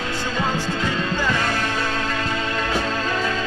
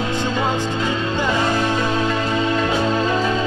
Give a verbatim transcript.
She wants to be better.